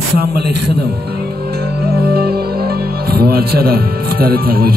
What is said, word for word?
Sam alaikum. Khawachara, muxtar taqwa